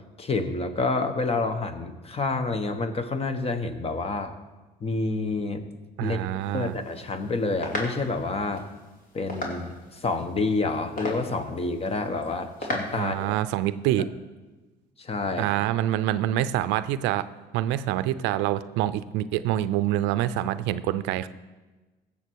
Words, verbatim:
เข็มแล้วก็เวลาเราหันข้างอะไรเงี้ยมันก็ค่อนข้างที่จะเห็นแบบว่ามีอ่เลเยอร์าแต่ละชั้นไปเลยอ่ะไม่ใช่แบบว่าเป็นสองดีเหรอเรียกว่าสองดีก็ได้แบบว่าชั้นตาอ่าเนี่ยสองมิติใช่อ่าครับมันมันมันมันไม่สามารถที่จะมันไม่สามารถที่จะเรามองอีกมองอีกมุมหนึ่งเราไม่สามารถที่เห็นกลไก